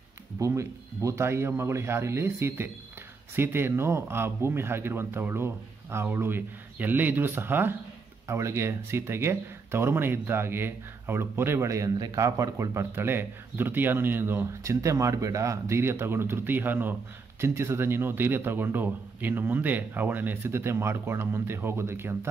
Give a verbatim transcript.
ಭೂಮಿ ಭೂತಾಯಿಯ ಮಗಳು ಯಾರಿಲ್ಲಿ? ಸೀತೆ. ಸೀತೆಯನ್ನು ಆ ಭೂಮಿ ಆಗಿರುವಂಥವಳು ಅವಳು ಎಲ್ಲೇ ಇದ್ದರೂ ಸಹ ಅವಳಿಗೆ ಸೀತೆಗೆ ತವರು ಮನೆ ಇದ್ದಾಗೆ, ಅವಳು ಪೊರೆ ಬಳೆ ಅಂದರೆ ಕಾಪಾಡ್ಕೊಂಡು ಬರ್ತಾಳೆ. ಧೃತಿಯನ್ನು ನೀನು ಚಿಂತೆ ಮಾಡಬೇಡ, ಧೈರ್ಯ ತಗೊಂಡು, ಧೃತಿಯನ್ನು ಚಿಂತಿಸದೆ ನೀನು ಧೈರ್ಯ ತಗೊಂಡು ಇನ್ನು ಮುಂದೆ ಅವಳನ್ನೇ ಸಿದ್ಧತೆ ಮಾಡ್ಕೊಂಡು ಮುಂದೆ ಹೋಗೋದಕ್ಕೆ ಅಂತ